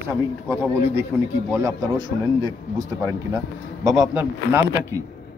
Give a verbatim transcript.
আমি একটু কথা বলি, দেখি উনি কি বলে, আপনারাও শুনেন যে বুঝতে পারেন কিনা। বাবা, আপনার নামটা কি?